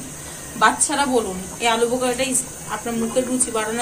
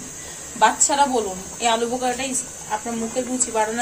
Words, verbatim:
বাচ্চারা বলুন এই আলু বোখারাটাই আপনার মুখের রুচি বাড়ানো